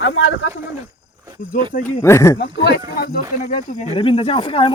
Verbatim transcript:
माझं कसं म्हणतो दोस्त आहे की मग तू आहेस की माझं दोस्त नाही तुम्ही रवींद्रच्या असं काय